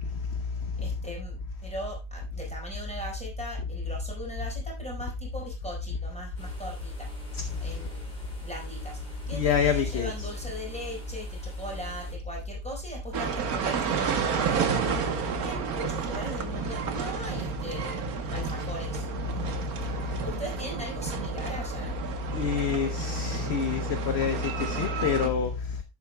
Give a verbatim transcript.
Este, pero del tamaño de una galleta, el grosor de una galleta, pero más tipo bizcochito, más, más tortita, eh, blanditas. Y ahí ya llevan dulce de leche, este chocolate, cualquier cosa, y después también ¿Ustedes tienen algo similar allá? Y sí, se podría decir que sí, pero